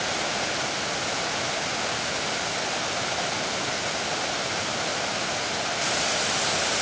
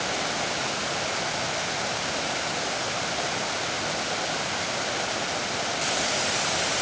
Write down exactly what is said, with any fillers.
(no speech)